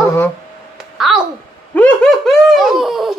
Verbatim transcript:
Uh-huh. Ow!